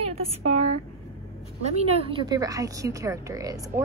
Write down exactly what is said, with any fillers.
at this far, let me know who your favorite Haikyuu character is, or